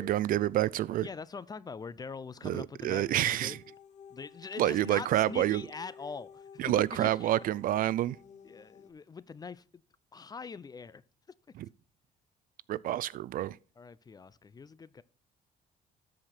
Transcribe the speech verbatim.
gun, gave it back to Rick. Yeah, that's what I'm talking about. Where Daryl was coming yeah, up with the yeah. gun. They, they, like you like crab while you at all. You like crab walking behind them. Yeah, with the knife high in the air. Rip Oscar, bro. R I P Oscar. He was a good guy.